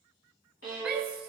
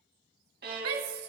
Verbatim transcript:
(no speech)